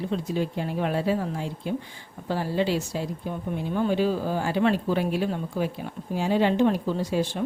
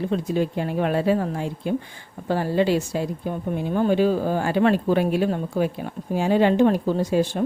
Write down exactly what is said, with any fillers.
ഫ്രിഡ്ജിൽ വെക്കുകയാണെങ്കിൽ വളരെ നന്നായിരിക്കും. അപ്പോൾ നല്ല ടേസ്റ്റ് ആയിരിക്കും. അപ്പോൾ മിനിമം ഒരു അരമണിക്കൂറെങ്കിലും നമുക്ക് വെക്കണം. അപ്പോൾ ഞാനൊരു രണ്ട് മണിക്കൂറിന് ശേഷം